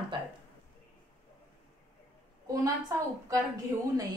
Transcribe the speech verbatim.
कोणाचा उपकार घेऊ नये